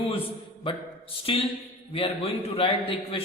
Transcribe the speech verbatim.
use, but still we are going to write the equation